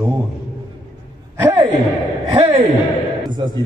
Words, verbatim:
Hey, hey! Das ist das